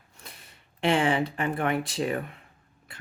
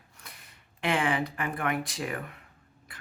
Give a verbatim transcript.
And I'm going to